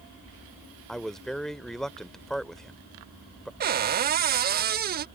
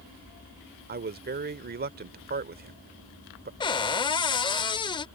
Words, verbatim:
I was very reluctant to part with him, but